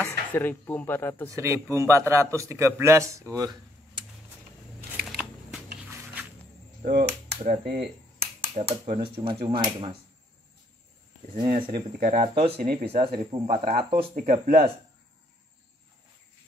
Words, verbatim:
seribu empat ratus tiga belas. Wah. Tuh berarti dapat bonus cuma-cuma itu Mas. Biasanya seribu tiga ratus, ini bisa seribu empat ratus tiga belas.